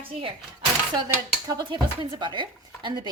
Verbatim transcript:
to here. Um, so the couple tablespoons of butter and the